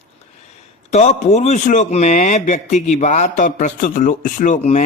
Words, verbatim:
तो पूर्व श्लोक में व्यक्ति की बात और प्रस्तुत श्लोक में